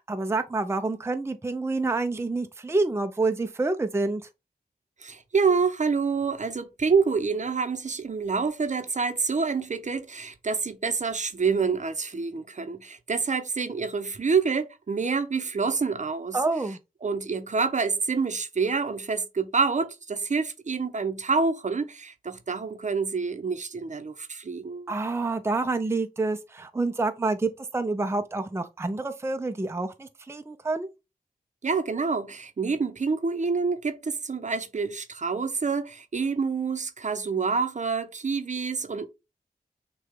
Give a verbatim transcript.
Aber sag mal, warum können die Pinguine eigentlich nicht fliegen, obwohl sie Vögel sind? Ja, hallo. Also Pinguine haben sich im Laufe der Zeit so entwickelt, dass sie besser schwimmen als fliegen können. Deshalb sehen ihre Flügel mehr wie Flossen aus. Oh, Und ihr Körper ist ziemlich schwer und fest gebaut. Das hilft ihnen beim Tauchen, doch darum können sie nicht in der Luft fliegen. ah, daran liegt es. Und sag mal, gibt es dann überhaupt auch noch andere Vögel, die auch nicht fliegen können? Ja, genau. Neben Pinguinen gibt es zum Beispiel Strauße, Emus, Kasuare, Kiwis und